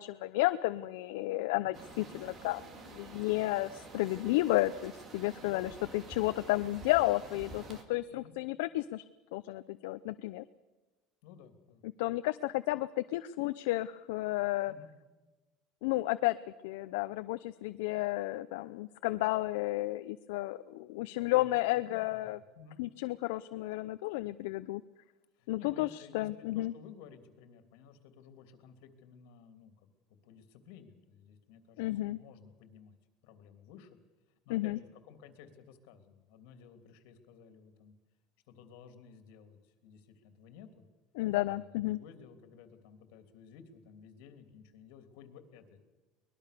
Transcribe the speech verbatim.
моментом, и она действительно там несправедливая, то есть тебе сказали, что ты чего-то там не сделала, в твоей должностной инструкции не прописано, что ты должен это делать, например. Ну да. То, мне кажется, хотя бы в таких случаях, э, ну, опять-таки, да, в рабочей среде там скандалы и ущемленное эго ни к чему хорошему, наверное, тоже не приведут. Но Нет, тут уж, да. То, угу. что вы говорите, пример, понятно, что это уже больше конфликт именно, ну, как по, по дисциплине. То есть здесь, мне кажется, угу. можно поднимать проблему выше. Но, угу. опять же, в каком контексте это сказано? Одно дело, пришли и сказали, вы там что-то должны сделать, и действительно этого нету. Да-да. Другое дело, когда это там пытаются уязвить, вы там бездельники, ничего не делаете, хоть бы это